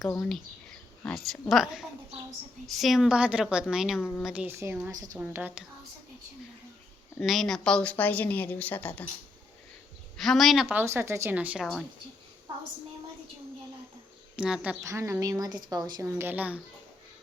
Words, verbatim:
कवून आहे आज बा सेम भाद्रपद महिन्यामध्ये सेम असंच होऊन राहतं नाही ना पाऊस पाहिजे नाही या दिवसात आता हा महिना पावसाचाच आहे ना श्रावण पाऊस मे मध्ये येऊन गेला आता आता हा ना मे मध्येच पाऊस येऊन गेला